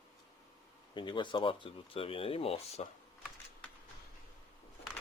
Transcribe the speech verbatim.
quindi questa parte tutta viene rimossa.